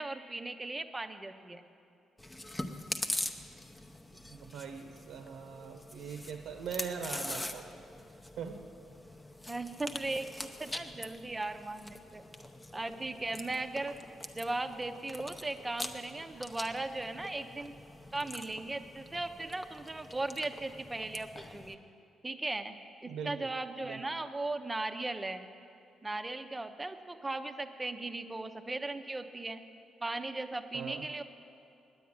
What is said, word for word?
और पीने के लिए पानी जैसी है। भाई साहब ये कैसा मैं रहा अरे कितना जल्दी हार मान लेते। ठीक है, मैं अगर जवाब देती हूँ तो एक काम करेंगे, हम दोबारा जो है ना एक दिन का मिलेंगे अच्छे से, और फिर ना तुमसे मैं और भी अच्छी अच्छी पहेलियाँ पूछूंगी, ठीक है। इसका जवाब जो है ना वो नारियल है। नारियल क्या होता है, उसको खा भी सकते हैं गिरी को, वो सफेद रंग की होती है, पानी जैसा पीने के लिए